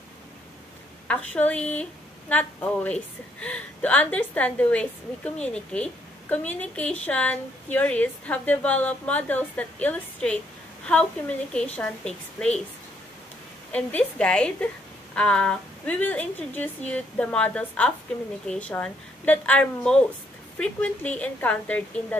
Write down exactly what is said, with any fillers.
Actually, not always. To understand the ways we communicate, communication theorists have developed models that illustrate how communication takes place. In this guide, uh, we will introduce you the models of communication that are most frequently encountered in the